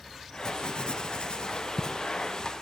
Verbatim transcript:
(no speech)